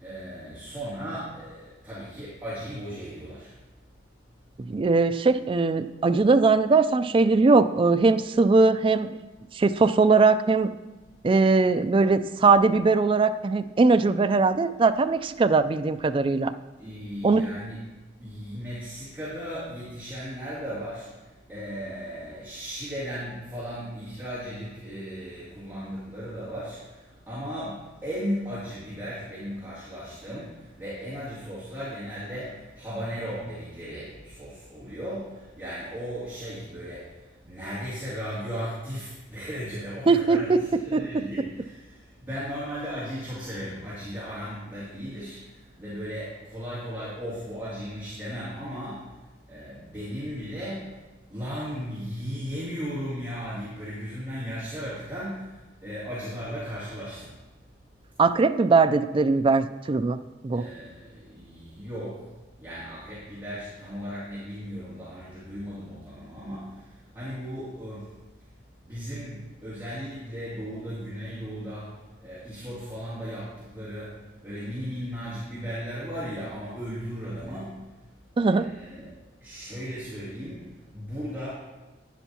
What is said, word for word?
Ee, sonra e, tabii ki acıyı boca ediyorlar. Ee, şey, e, acıda zannedersem şeyleri yok. Ee, hem sıvı hem şey sos olarak hem e, böyle sade biber olarak yani en acı biber herhalde zaten Meksika'da bildiğim kadarıyla. Ee, Onu Yani Meksika'da yetişenler de var. Ee, Şile'den falan ihraç edip e, kullandıkları da var. Ama en acı biber benim karşılaştığım ve en acı soslar genelde habanero dedikleri sos oluyor. Yani o şey böyle neredeyse radyoaktif derecede oluyor. Ben normalde acıyı çok severim. Acıyla aram da iyidir. Ve böyle kolay kolay of bu acıymış demem ama e, benim bile lan yiyemiyorum ya deyip böyle gözümden yaşlar akıtan e, acılarla karşılaştım. akrep biber dedikleri biber türü mü E, bu? Yok yani akrep biber tam olarak ne bilmiyorum, daha önce duymadım o tanımı ama hani bu e, bizim özellikle doğuda, güneydoğuda e, isot falan da yaptıkları böyle mini minnacık biberler var ya ama öldürür adamı. Ee, Şöyle söyleyeyim, burada